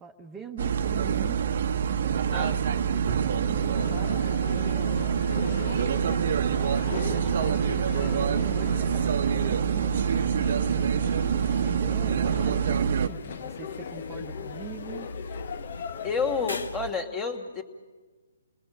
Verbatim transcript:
vendo isso有的上面有人说she's telling you number one, she's telling you to choose your destination and have to look down here. Não sei se você concorda comigo. Eu, olha, eu